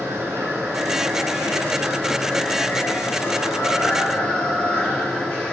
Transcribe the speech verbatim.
(no speech)